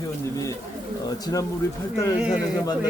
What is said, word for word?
회원님이 어, 지난번 우리 팔달산에서 만난